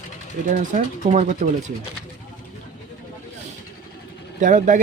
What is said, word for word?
এটা স্যার প্রমাণ করতে বলেছে। তেরো দাগে